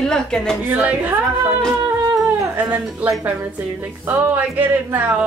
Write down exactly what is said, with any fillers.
look, and then you're like, it's not funny. And then like five minutes later, you're like, oh, I get it now.